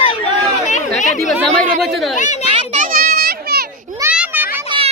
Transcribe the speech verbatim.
টাকা দিবে জামাই রে বলছে না